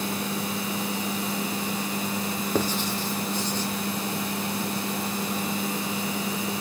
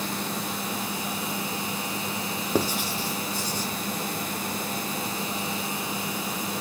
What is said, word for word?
(no speech)